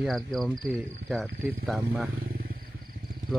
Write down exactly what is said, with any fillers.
ญาติโยมที่จะติดตามมา